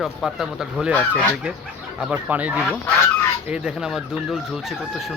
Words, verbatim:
সব পাতা মতো ঢলে আছে, এদেরকে আবার পানি দিব। এই দেখেন আমার দুন্দুল ঝুলছে কত সুন্দর।